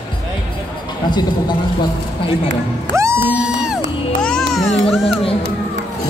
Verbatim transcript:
Kasih tepuk tangan buat Kak Imar ya. Terima kasih. Terima kasih.